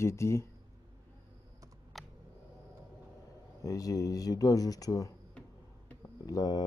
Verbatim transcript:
dit. Et je dois juste la